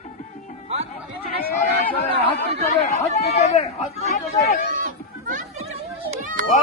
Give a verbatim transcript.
হাত